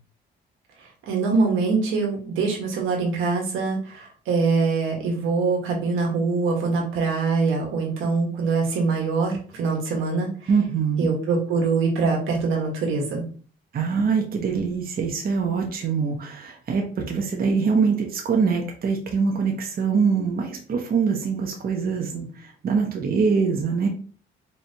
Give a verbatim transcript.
É, normalmente eu deixo meu celular em casa, eh, e vou caminho na rua, vou na praia, ou então quando é, assim, maior, final de semana, Uhum. eu procuro ir pra perto da natureza. Ai, que delícia, isso é ótimo. É, porque você daí realmente desconecta e cria uma conexão mais profunda, assim, com as coisas da natureza, né.